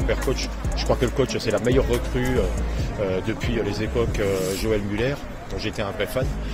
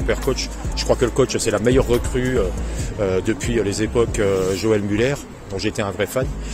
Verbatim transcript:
super coach. Je crois que le coach, c'est la meilleure recrue euh, depuis les époques euh, Joël Muller, dont j'étais un vrai fan.